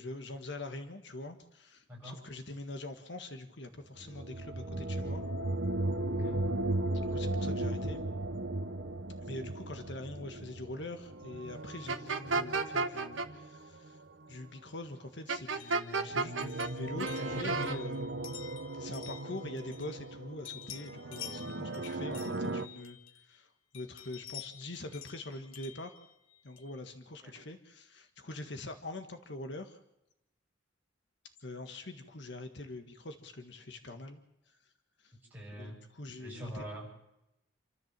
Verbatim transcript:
j'en faisais à La Réunion, tu vois. Sauf que j'ai déménagé en France et du coup, il n'y a pas forcément des clubs à côté de chez moi. Okay. Du coup, c'est pour ça que j'ai arrêté. Mais euh, du coup, quand j'étais à La Réunion, ouais, je faisais du roller et après, j'ai fait du, du bicross. Donc en fait, c'est juste du vélo, du vélo. Euh, c'est un parcours, il y a des bosses et tout à sauter. Et du coup, c'est ce que tu fais. En fait, tu dois être, je pense, dix à peu près sur la ligne de départ. Et en gros, voilà, c'est une course que tu fais. Du coup, j'ai fait ça en même temps que le roller. Euh, ensuite, du coup, j'ai arrêté le bicross parce que je me suis fait super mal. Euh, du coup, j'ai. Sur, été... euh...